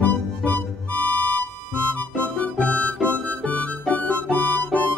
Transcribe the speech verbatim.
(no speech)